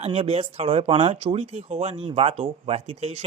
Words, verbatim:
અન્ય બે સ્થળોએ પણ ચોરી થઈ હોવાની વાતો વહેતી થઈ છે।